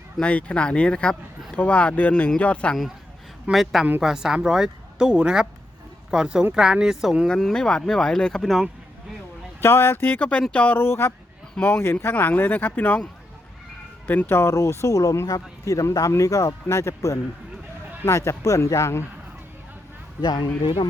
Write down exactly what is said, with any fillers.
ในขณะนี้นะครับเพราะว่าเดือนหนึ่งยอดสั่งไม่ต่ำกว่าสามร้อยตู้นะครับก่อนสงกรานต์นี่ส่งกันไม่หวาดไม่ไหวเลยครับพี่น้องจอ แอล ที ก็เป็นจอรูครับมองเห็นข้างหลังเลยนะครับพี่น้องเป็นจอรูสู้ลมครับที่ดำๆนี้ก็น่าจะเปื่อนน่าจะเปื้อนยางยางหรือน้ำ